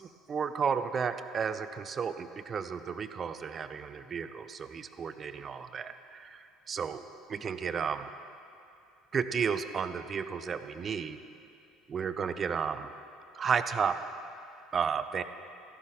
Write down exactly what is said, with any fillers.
Ford called him back as a consultant because of the recalls they're having on their vehicles, so he's coordinating all of that. So we can get um, good deals on the vehicles that we need. We're going to get um, high top uh, van